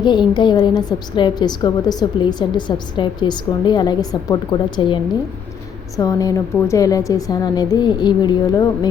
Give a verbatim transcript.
అలాగే ఇంకా ఎవరైనా సబ్స్క్రైబ్ చేసుకోకపోతే సో ప్లీజ్ అంటే సబ్స్క్రైబ్ చేసుకోండి, అలాగే సపోర్ట్ కూడా చేయండి. సో నేను పూజ ఎలా చేశాను అనేది ఈ వీడియోలో